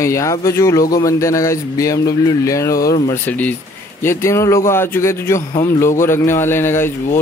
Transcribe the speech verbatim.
यहाँ पे जो लोगो बनते हैं ना guys, B M W, land और मर्सिडीज, ये तीनों लोगो आ चुके थे। जो हम लोगो रखने वाले हैं ना गाइस, वो